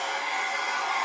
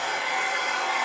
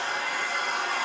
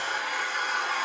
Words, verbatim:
(no speech)